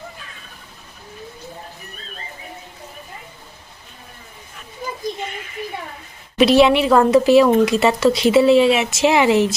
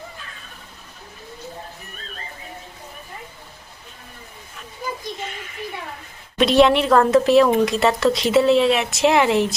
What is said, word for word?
বিরিয়ানির গন্ধ পেয়ে অঙ্কিতার তো খিদে লেগে গেছে, আর এই